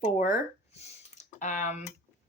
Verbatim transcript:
four. Um,